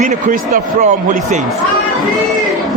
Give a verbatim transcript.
Christopher from Holy Saints.